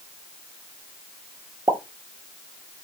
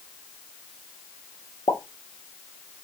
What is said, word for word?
(no speech)